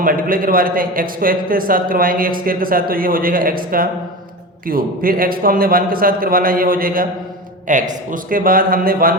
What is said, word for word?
multiply करवा लेते हैं, x को x के साथ करवाएंगे x स्क्वायर के साथ तो ये हो जाएगा x का क्यूब, फिर x को हमने वन के साथ करवाना, ये हो जाएगा x, उसके बाद हमने वन